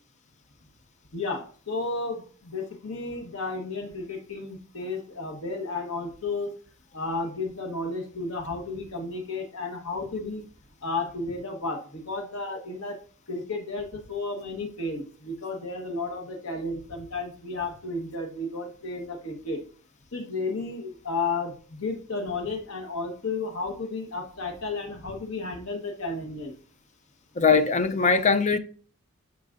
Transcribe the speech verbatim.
Yeah, so basically the Indian cricket team plays uh, well and also uh, give the knowledge to the how to be communicate and how to be uh, together work because the in the cricket there's so many fails because there's a lot of the challenge. Sometimes we have to injure, we don't play in the cricket. So it's really uh, give the knowledge and also how to be obstacle and how to be handle the challenges. Right, and my conclusion